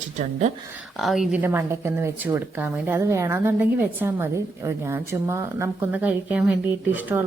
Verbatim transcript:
വെച്ചിട്ടുണ്ട്. ഇതിൻ്റെ മണ്ടയ്ക്കൊന്ന് വെച്ച് കൊടുക്കാൻ വേണ്ടി. അത് വേണമെന്നുണ്ടെങ്കിൽ വെച്ചാൽ മതി. ഞാൻ ചുമ്മാ നമുക്കൊന്ന് കഴിക്കാൻ വേണ്ടിയിട്ട് ഇഷ്ടമുള്ള